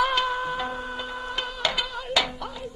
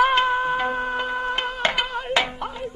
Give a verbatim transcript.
(no speech)